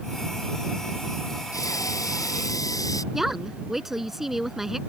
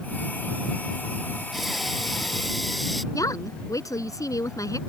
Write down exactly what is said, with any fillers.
Young, wait till you see me with my hair.